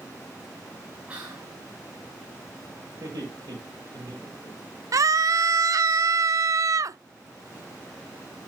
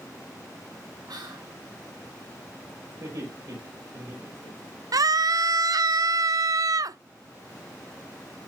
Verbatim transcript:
Ah!